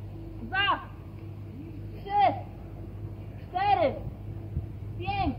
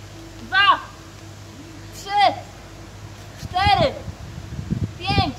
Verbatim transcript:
dwa, trzy, cztery, pięć,